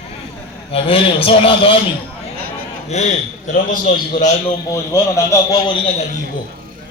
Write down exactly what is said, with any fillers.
Na vile so na ndami. Eh, kirongo sio jiko la lombo, bwana nanga kwa bolinga nyabigo.